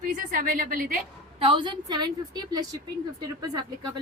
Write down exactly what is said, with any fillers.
Pieces available ಇದೆ. Thousand seven fifty plus shipping fifty rupees applicable